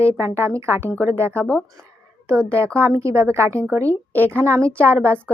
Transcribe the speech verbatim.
এই প্যান্টটা আমি কাটিং করে দেখাবো। তো দেখো আমি কিভাবে কাটিং করি। এখানে আমি চার ভাঁজ